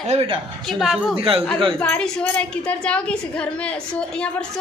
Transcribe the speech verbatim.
है बेटा कि बाबू अभी बारिश हो रहा है, किधर जाओगे? इस घर में सो, यहाँ पर सो